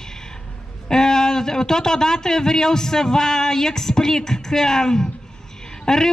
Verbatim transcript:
Totodată vreau să vă explic că